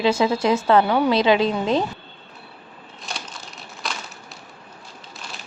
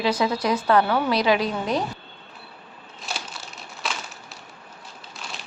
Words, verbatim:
Rice అయితే చేస్తాను మీరు అడిగింది.